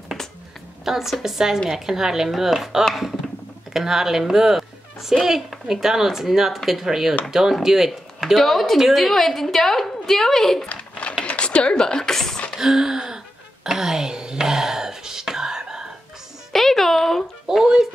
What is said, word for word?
Don't supersize me, I can hardly move. Oh, I can hardly move. See, McDonald's is not good for you. Don't do it. Don't, Don't do, do it. it. Don't do it. Starbucks. I love Starbucks. There you go. Always